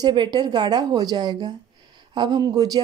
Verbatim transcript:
से बेटर गाढ़ा हो जाएगा। अब हम गुजिया